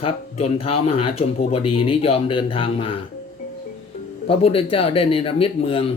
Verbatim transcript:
ครับจนท้าวมหาชมพูบดีนี้ยอมเดินทางมาพระพุทธเจ้าได้เนรมิตเมือง